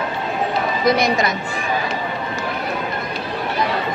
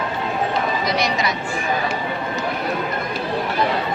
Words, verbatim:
Doon entrance.